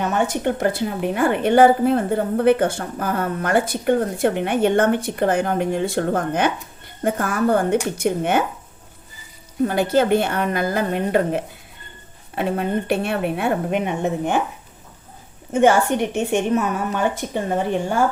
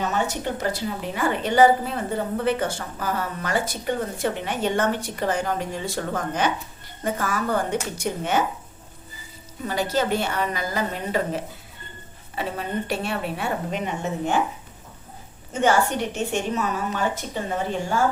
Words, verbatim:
மலச்சிக்கல் பிரச்சனை அப்படின்னா எல்லாருக்குமே வந்து ரொம்பவே கஷ்டம். மலச்சிக்கல் வந்துச்சு அப்படின்னா எல்லாமே சிக்கல் ஆயிரும் அப்படின்னு சொல்லி சொல்லுவாங்க. இந்த காம்பை வந்து பிச்சிருங்க, மடக்கி அப்படியே நல்லா மென்றுங்க. அப்படி மென்னுட்டிங்க அப்படின்னா ரொம்பவே நல்லதுங்க. இது அசிடிட்டி, செரிமானம், மலச்சிக்கல் இந்த மாதிரி எல்லா